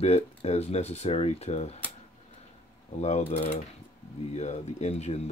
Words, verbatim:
bit as necessary to allow the the uh, the engine